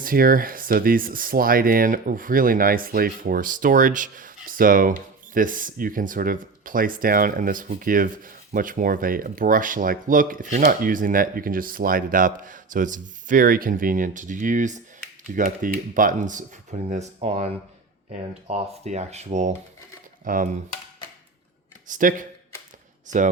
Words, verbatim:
here. So these slide in really nicely for storage. So this you can sort of place down and this will give much more of a brush-like look. If you're not using that, you can just slide it up. So it's very convenient to use. You've got the buttons for putting this on and off the actual um, stick. So